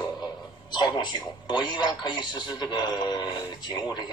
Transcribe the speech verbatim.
呃操纵系统。我一般可以实施这个警务这些。